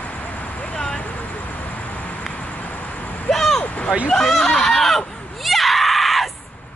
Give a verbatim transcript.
Go! Are you Go! kidding me?